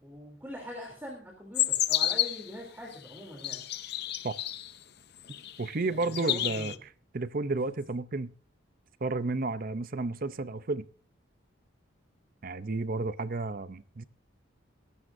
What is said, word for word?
وكل حاجه احسن على الكمبيوتر او على اي جهاز حاسب عموما يعني. صح. وفي برضو التليفون دلوقتي انت ممكن تتفرج منه على مثلا مسلسل او فيلم، يعني دي برضو حاجة